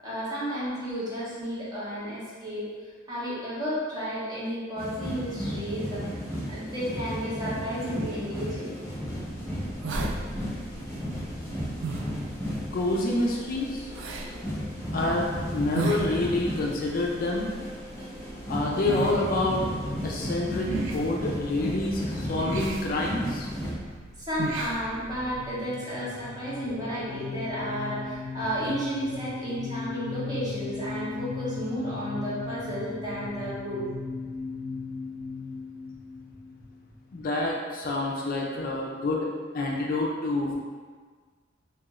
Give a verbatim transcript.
Uh, sometimes you just need an escape. Have you ever tried any cozy mysteries? Uh, they can be surprisingly engaging. Cozy mysteries? I've never really considered them. Are they all about eccentric old ladies solving crimes? Some are, but that's a surprising variety. There are uh, usually set in charming locations and focus more on the puzzle than the growth. That sounds like a good antidote to